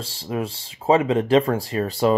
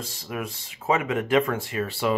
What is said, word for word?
there's, there's quite a bit of difference here. So